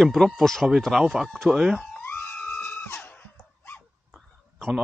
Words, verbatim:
Im Bratwurst habe ich drauf aktuell.